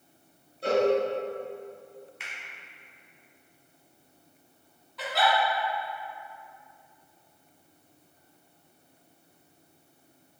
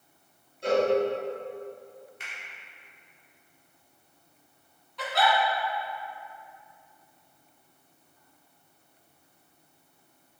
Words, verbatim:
(no speech)